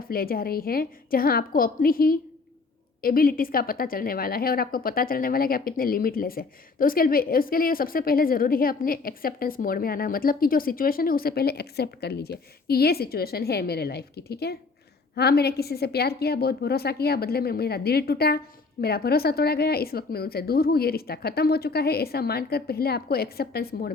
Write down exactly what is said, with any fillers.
ले जा रही है, जहाँ आपको अपनी ही एबिलिटीज़ का पता चलने वाला है और आपको पता चलने वाला है कि आप कितने लिमिटलेस है। तो उसके लिए उसके लिए सबसे पहले ज़रूरी है अपने एक्सेप्टेंस मोड में आना, मतलब कि जो सिचुएशन है उसे पहले एक्सेप्ट कर लीजिए कि ये सिचुएशन है मेरे लाइफ की, ठीक है। हाँ, मैंने किसी से प्यार किया, बहुत भरोसा किया, बदले में मेरा दिल टूटा, मेरा भरोसा तोड़ा गया, इस वक्त मैं उनसे दूर हूँ, ये रिश्ता ख़त्म हो चुका है, ऐसा मानकर पहले आपको एक्सेप्टेंस मोड